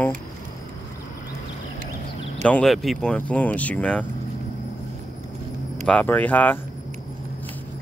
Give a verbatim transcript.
Don't let people influence you, man. Vibrate high.